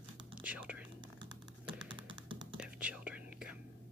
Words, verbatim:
children, if children come